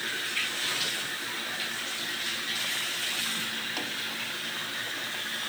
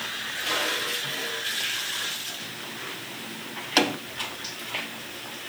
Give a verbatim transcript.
(no speech)